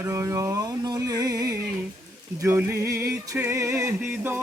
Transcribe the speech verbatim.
নলে জ্বলিছে হৃদয়।